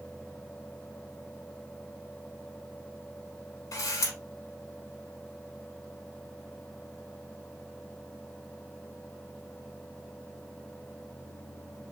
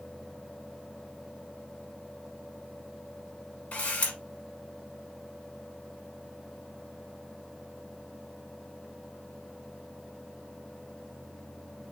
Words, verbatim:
(no speech)